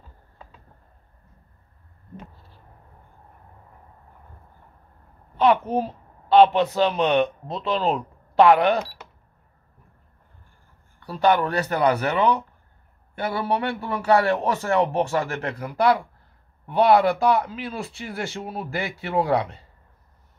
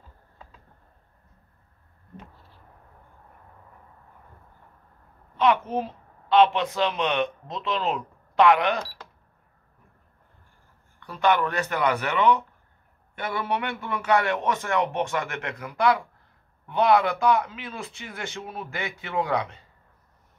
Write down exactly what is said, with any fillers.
Acum apăsăm butonul tară. Cântarul este la zero. Iar în momentul în care o să iau boxa de pe cântar, va arăta minus cincizeci și unu de kilograme.